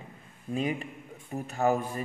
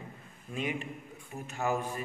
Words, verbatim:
NEET two thousand